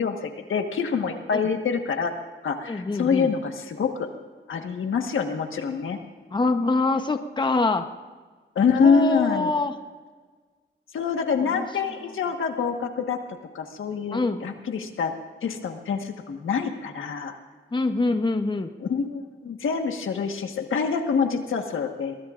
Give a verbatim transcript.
手をつけて、寄付もいっぱい入れてるからとか、うんうんそういうのうん。がすごくありますよね、もちろんね。ああ、そっか。うーん。おお。そう、だから何面白点以上が合格だったとか、そういううん。はっきりしたテストの点数とかもないから、うんうんうんうん。うーん、全部書類審査大学も実はそうで